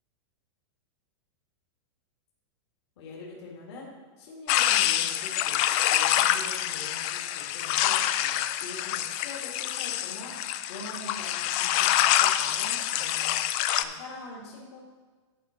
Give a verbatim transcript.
뭐 예를 들면은 심리적인 이유를 수업을 실패했거나 원하는 사람을 사랑하는 친구